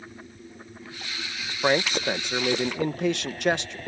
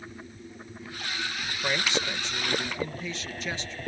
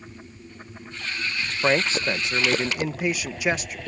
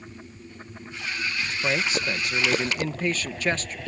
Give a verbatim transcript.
Frank Spencer made an impatient gesture.